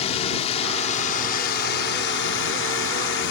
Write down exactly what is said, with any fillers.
(no speech)